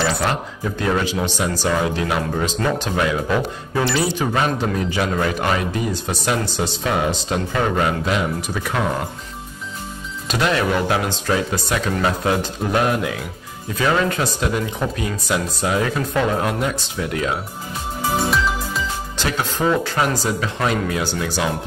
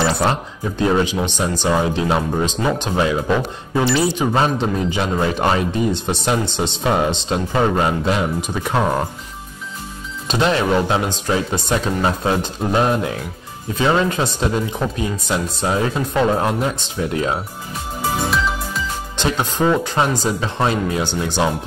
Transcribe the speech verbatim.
However, if the original sensor I D number is not available, you'll need to randomly generate I Ds for sensors first and program them to the car. Today we'll demonstrate the second method, learning. If you're interested in copying sensor, you can follow our next video. Take the Ford Transit behind me as an example.